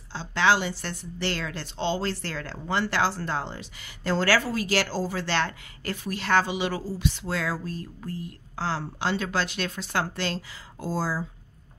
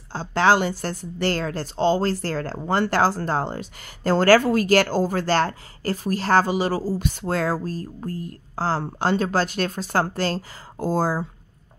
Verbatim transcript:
a balance that's there, that's always there, that one thousand dollars. Then whatever we get over that, if we have a little oops where we, we um, under budgeted for something, or